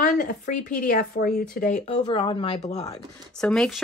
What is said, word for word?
on a free P D F for you today over on my blog. So make sure